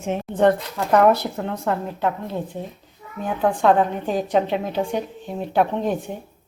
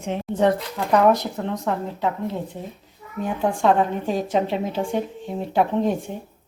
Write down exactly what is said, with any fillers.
जर आता आवश्यकतेनुसार मीठ टाकून घ्यायचं आहे. मी आता साधारण इथे एक चमचा मीठ असेल हे मीठ टाकून घ्यायचं आहे.